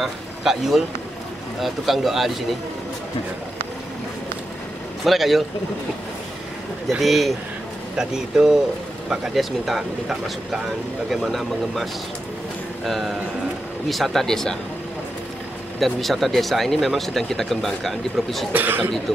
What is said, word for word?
Kak Yul, uh, tukang doa di sini. Mana Kak Yul? Jadi tadi itu Pak Kades minta minta masukan bagaimana mengemas uh, wisata desa. Dan wisata desa ini memang sedang kita kembangkan di Provinsi Bangka Belitung.